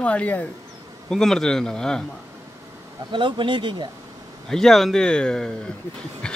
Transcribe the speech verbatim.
அழியாது. உங்கள் மரத்தில் இருந்தாவா? அப்போ லவ் பண்ணியிருக்கீங்க ஐயா வந்து